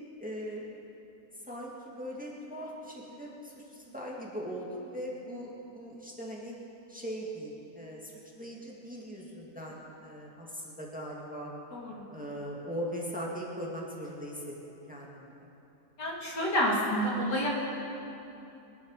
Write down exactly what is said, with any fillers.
Eee, sanki böyle tuhaf bir şekilde suçlusu ben gibi oldum ve bu bu, işte, hani, şey değil, eee, suçlayıcı dil yüzünden, eee, aslında galiba, Anladım. eee, o mesafeyi koymak zorunda hissettim kendimle. Yani, şöyle aslında olaya